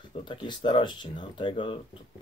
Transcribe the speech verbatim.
do takiej starości, no tego